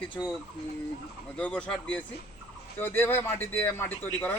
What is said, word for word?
কিছু জৈব সার দিয়েছি, তো দিয়ে ভাই মাটি দিয়ে মাটি তৈরি করা